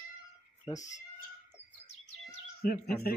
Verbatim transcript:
plus